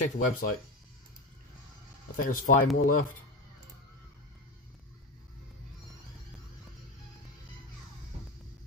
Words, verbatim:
Check the website. I think there's five more left.